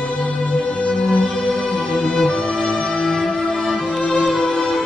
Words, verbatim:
(no speech)